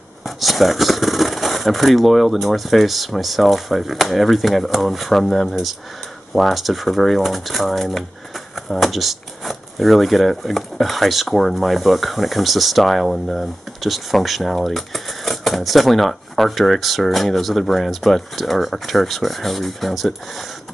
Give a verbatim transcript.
specs. I'm pretty loyal to North Face myself. I've, everything I've owned from them has lasted for a very long time, and uh, just they really get a, a, a high score in my book when it comes to style and um, just functionality. Uh, it's definitely not Arc'teryx or any of those other brands, but or Arc'teryx, however you pronounce it.